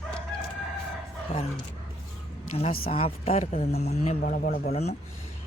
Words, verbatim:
பாருங்கள் நல்லா சாஃப்டாக இருக்குது இந்த மண்ணே பொல பொல பொலன்னு